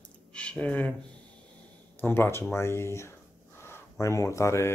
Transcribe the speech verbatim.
Și îmi place mai, mai mult, are